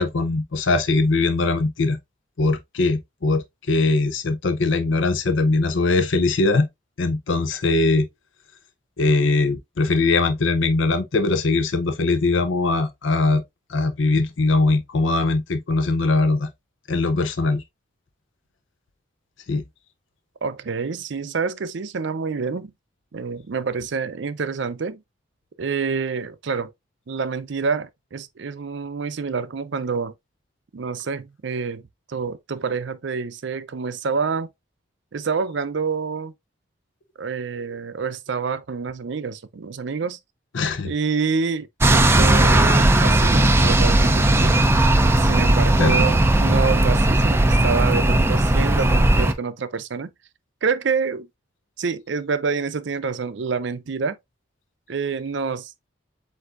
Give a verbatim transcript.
con, o sea, seguir viviendo la mentira. ¿Por qué? Porque siento que la ignorancia también a su vez es felicidad. Entonces, eh, preferiría mantenerme ignorante, pero seguir siendo feliz, digamos, a, a- a vivir, digamos, incómodamente conociendo la verdad, en lo personal. Sí. Ok, sí, sabes que sí, suena muy bien. Eh, me parece interesante. Eh, claro, la mentira es, es muy similar como cuando, no sé, eh, tu, tu pareja te dice como estaba, estaba jugando eh, o estaba con unas amigas o con unos amigos y no, no fue así, pero sin Claro. embargo no fue así, sino que estaba de pronto haciéndolo con otra persona. Creo que sí, es verdad y en eso tienen razón. La mentira eh, nos